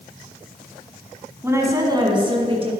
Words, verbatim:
When I said that I was simply taking